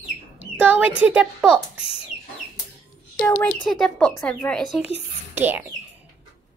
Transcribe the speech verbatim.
Go into the box. Go into the box. I'm very, so he's scared.